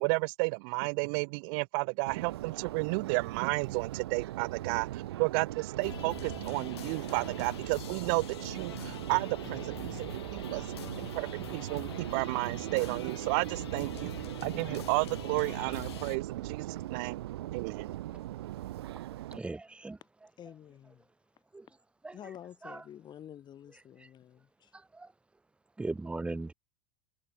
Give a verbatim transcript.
whatever state of mind they may be in, Father God. Help them to renew their minds on today, Father God. Lord God, to stay focused on you, Father God, because we know that you are the Prince of Peace and you keep us in perfect peace when we keep our minds stayed on you. So I just thank you. I give you all the glory, honor, and praise in Jesus' name. Amen. Amen. Amen. Hello to everyone in the listening lounge. Good morning.